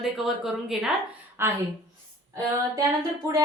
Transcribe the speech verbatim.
Cover करून घेणार आहे. त्यानंतर पुढे